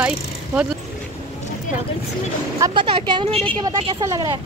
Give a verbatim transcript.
भाई बहुत। अब बता कैमरे में देख के बता कैसा लग रहा है।